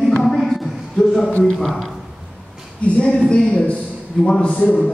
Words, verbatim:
Any comments? Joshua three five. Is there anything that you want to say on that?